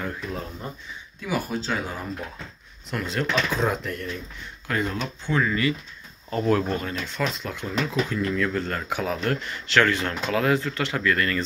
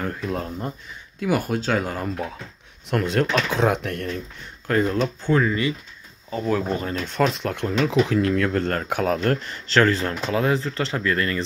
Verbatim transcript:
fillarından. Demek caylaran bağ. Sanırız akkuratne yani. Koridorlar polni aboy boğayla farskla kılıngan kuxinniye birler kaladı. Jalüzem kaladı. Ezdir taşla bir de